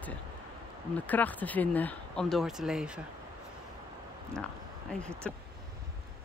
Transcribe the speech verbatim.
Om de kracht te vinden om door te leven. Nou, even terug.